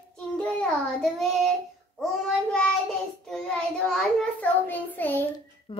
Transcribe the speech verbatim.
Jingle all the way. Oh my God, it's still I don't want my soul in say.